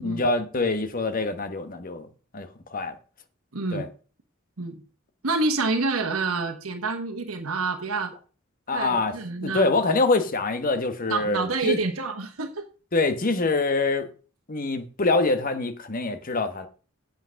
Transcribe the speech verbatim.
你就嗯要对一说到这个，那就那就那就很快了。嗯对嗯，那你想一个呃简单一点的啊，不要太啊，太难对我的，肯定会想一个，就脑脑袋有是即点胀。对，即使你不了解他，你肯定也知道他